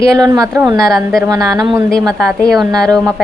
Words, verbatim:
వీడియోలో మాత్రం ఉన్నారు అందరూ. మా నాన్నమ్మ ఉంది, మా తాతయ్య ఉన్నారు, మా